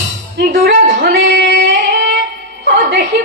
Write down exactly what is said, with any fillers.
দুরাধনে ও দেখি